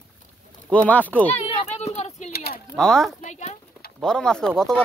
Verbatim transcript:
को मास को मामा बड़ मास को कत